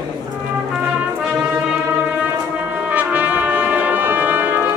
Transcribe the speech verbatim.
(no speech)